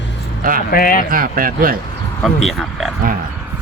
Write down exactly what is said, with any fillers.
ห้าแปดห้าแปดด้วยความตีห้าแปดอ่า